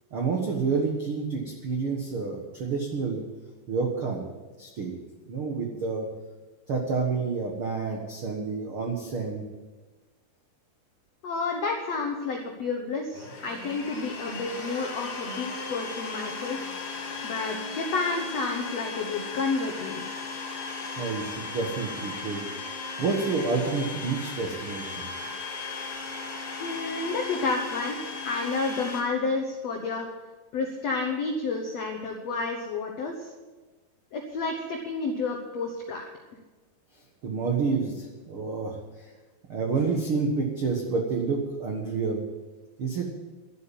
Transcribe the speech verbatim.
I'm also really keen to experience a traditional ryokan stay, you know, with the tatami uh, mats and the onsen. Uh, that sounds like a pure bliss. I tend to be a bit more of a beach person myself, but Japan sounds like it would convert me. Oh, you should definitely go. What's your ultimate beach destination? Hmm, that's a tough one. I love the Maldives for their pristine beaches and turquoise waters. It's like stepping into a postcard. The Maldives. Oh, I've only seen pictures, but they look unreal. Is it?